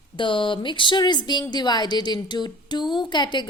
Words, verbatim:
The mixture is being divided into two categories.